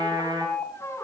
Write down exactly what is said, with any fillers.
(no speech)